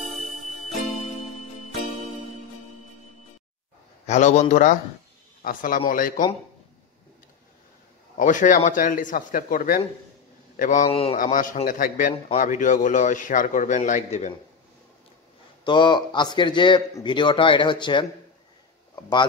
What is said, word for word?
Hello বন্ধুরা, আসসালামু আলাইকুম। অবশ্যই আমার চ্যানেলটি সাবস্ক্রাইব করবেন এবং আমার সঙ্গে থাকবেন, আমার ভিডিওগুলো শেয়ার করবেন, লাইক দেবেন। তো আজকের যে ভিডিওটা এটা হচ্ছে